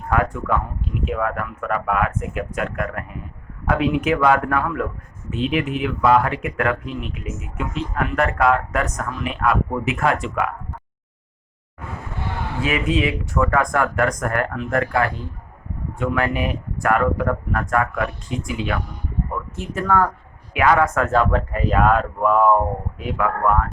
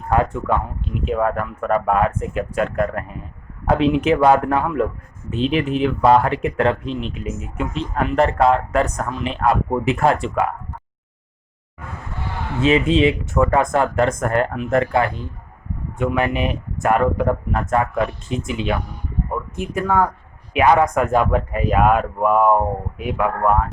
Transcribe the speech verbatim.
दिखा चुका हूँ। इनके बाद हम थोड़ा बाहर से कैप्चर कर रहे हैं। अब इनके बाद ना हम लोग धीरे धीरे बाहर की तरफ ही निकलेंगे, क्योंकि अंदर का दृश्य हमने आपको दिखा चुका। ये भी एक छोटा सा दृश्य है अंदर का ही, जो मैंने चारों तरफ नचा कर खींच लिया हूँ। और कितना प्यारा सजावट है यार, वाह हे भगवान।